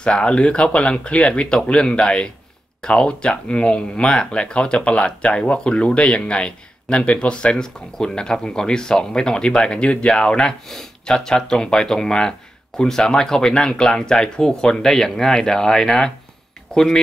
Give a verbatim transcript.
ษาหรือเขากำลังเครียดวิตกเรื่องใดเขาจะงงมากและเขาจะประหลาดใจว่าคุณรู้ได้ยังไงนั่นเป็นเพราะเซนส์ของคุณนะครับคุณกองที่สองไม่ต้องอธิบายกันยืดยาวนะชัดๆตรงไปตรงมาคุณสามารถเข้าไปนั่งกลางใจผู้คนได้อย่างง่ายดายนะคุณมี